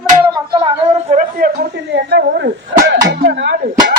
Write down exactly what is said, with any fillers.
மக்கள் அனைவரும் புரட்டிய கூட்டி என்ன ஊரு நாடு